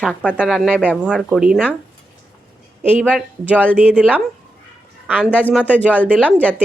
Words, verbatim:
শাক পাতা রান্নায় ব্যবহার করি না। এইবার জল দিয়ে দিলাম, আন্দাজ মতো জল দিলাম যাতে